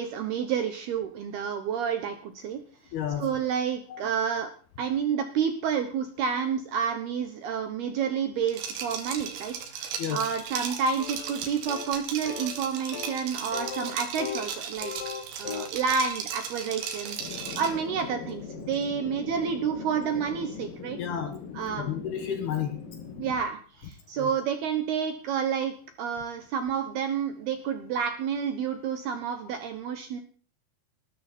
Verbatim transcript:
is a major issue in the world, I could say. So, Yeah. like, uh, I mean, the people who scams are mis- uh, majorly based for money, right? Yes. Or sometimes it could be for personal information or some assets also, like uh, land acquisition or many other things. They majorly do for the money's sake, right? Yeah. The Uh, major issue is money. yeah, Yes. so they can take uh, like uh, some of them they could blackmail due to some of the emotion